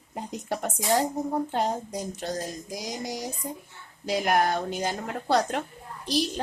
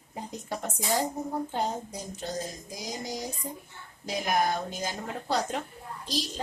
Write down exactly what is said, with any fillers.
Las discapacidades encontradas dentro del D M S de la unidad número cuatro y la